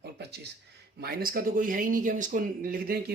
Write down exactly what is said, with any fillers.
और पच्चीस। माइनस का तो कोई है ही नहीं कि हम इसको लिख दें कि